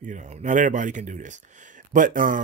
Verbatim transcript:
You know, not everybody can do this. But um,